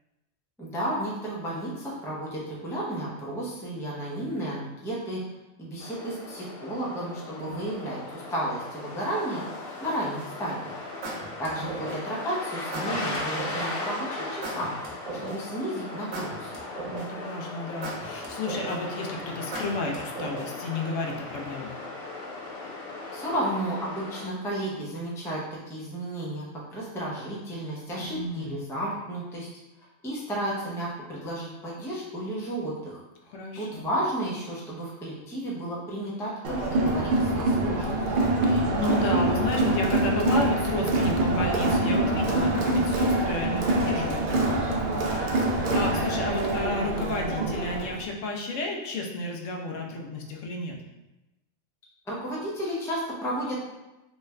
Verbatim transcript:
Да, в некоторых больницах проводят регулярные опросы и анонимные анкеты, и беседы с психологом, чтобы выявлять усталость и выгорание на ранних стадиях. Также вводят ротацию смены ежедневных рабочих часах, чтобы снизить нагрузку. Это важно, да. Слушай, а вот если кто-то скрывает усталость и не говорит о проблемах? Все равно обычно коллеги замечают такие изменения, как раздражительность, ошибки или замкнутость, и стараются мягко предложить поддержку или же отдых. Тут Хорошо. важно еще, чтобы в коллективе было принято открыто говорить о своих сложностях. Ну да, знаешь, вот я когда была вот с родственником в больнице, я вот видела, как медсестры, они поддерживают друг друга. А, слушай, а вот а, руководители, они вообще поощряют честные разговоры о трудностях или нет? Руководители часто проводят